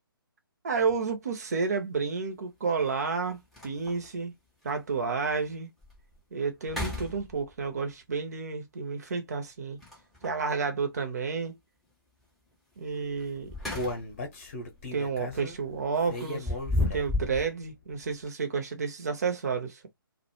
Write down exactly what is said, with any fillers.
Ah, eu uso pulseira, brinco, colar, pince, tatuagem. Eu tenho de tudo um pouco, né? Eu gosto bem de, de me enfeitar assim. Tem alargador também. E Quan vaig sortir de tenho ó, casa fecho feia óculos, molt fred. tenho dread. Não sei se você gosta desses acessórios.